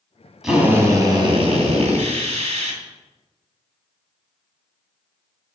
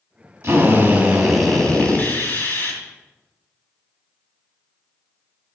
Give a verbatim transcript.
(no speech)